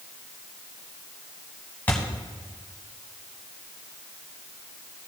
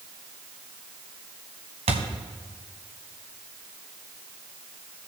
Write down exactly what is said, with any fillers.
(no speech)